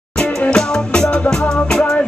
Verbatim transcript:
Down to the